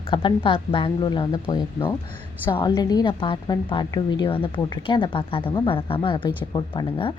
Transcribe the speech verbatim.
Cubbon park பெங்களூரில் வந்து போயிருந்தோம். ஸோ ஆல்ரெடி நான் part one part two video வந்து போட்டிருக்கேன். அதை பார்க்காதவங்க மறக்காமல் அதை போய் செக் அவுட் பண்ணுங்கள்.